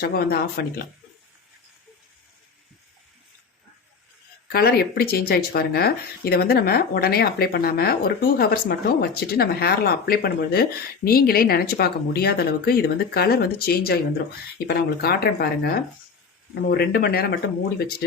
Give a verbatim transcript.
ஸ்டவ்வை வந்து ஆஃப் பண்ணிக்கலாம். கலர் எப்படி சேஞ்ச் ஆகிடுச்சு பாருங்கள். இதை வந்து நம்ம உடனே அப்ளை பண்ணாமல் ஒரு டூ ஹவர்ஸ் மட்டும் வச்சுட்டு நம்ம ஹேரில் அப்ளை பண்ணும்போது நீங்களே நினச்சி பார்க்க முடியாத அளவுக்கு இது வந்து கலர் வந்து சேஞ்ச் ஆகி வந்துடும். இப்போ நான் உங்களுக்கு காட்டுறேன் பாருங்கள். நம்ம ஒரு ரெண்டு மணி நேரம் மட்டும் மூடி வச்சுட்டு